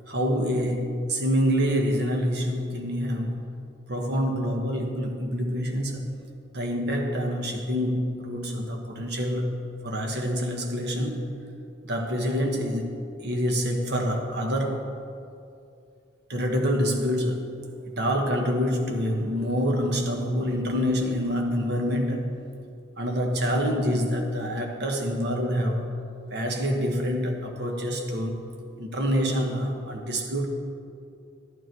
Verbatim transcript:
how a seemingly regional issue can have profound global impl- implications. The impact on shipping routes, the potential for accidental escalation, the precedent is, is set for other theoretical disputes. It all contributes to a more unstoppable international envi- environment. Another challenge is that the actors involved have vastly different approaches to international law and dispute